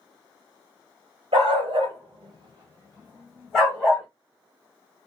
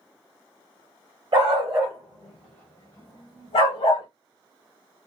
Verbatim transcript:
(no speech)